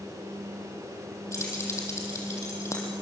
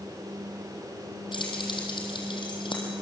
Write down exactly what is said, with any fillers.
(no speech)